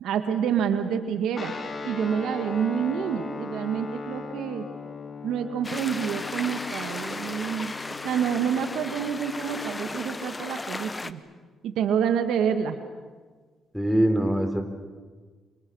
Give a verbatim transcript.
hacen de manos de tijera, y yo me la vi muy niña, y realmente creo que no he comprendido cómo tal, o sea, no, no me acuerdo muy bien cómo tal vez se trata la película, y tengo ganas de verla. Sí, no, esa